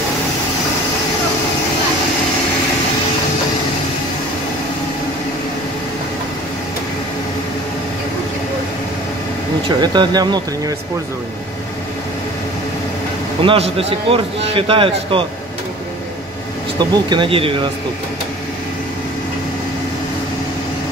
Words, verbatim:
Ничего, это для внутреннего использования. У нас же до сих пор считают, что, что булки на дереве растут.